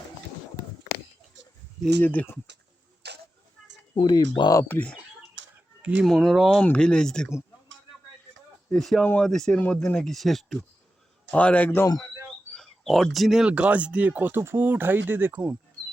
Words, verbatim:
এই যে দেখুন, ওরে বাপরে কি মনোরম ভিলেজ দেখুন। এশিয়া মহাদেশের মধ্যে নাকি শ্রেষ্ঠ। আর একদম অরিজিনাল গাছ দিয়ে কত ফুট হাইটে দেখুন।